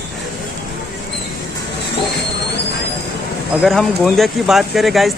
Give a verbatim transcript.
अगर हम गोंदिया की बात करें गाइस